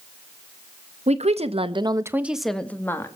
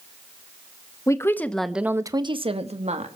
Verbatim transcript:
We quitted London on the twenty-seventh of March.